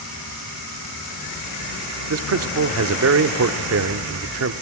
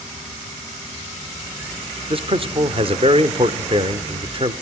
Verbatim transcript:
This principle has a very important bearing in determining